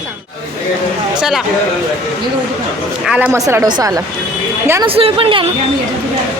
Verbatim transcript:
चला आला मसाला डोसा आला. घ्या ना तुम्ही पण घ्या ना.